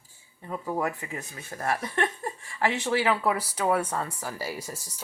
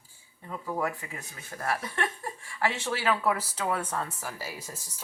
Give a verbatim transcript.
I hope the Lord forgives me for that. I usually don't go to stores on Sundays. It's just